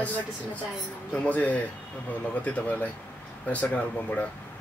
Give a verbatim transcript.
म चाहिँ लगत्तै तपाईहरुलाई मेरो सेकेन्ड एल्बमबाट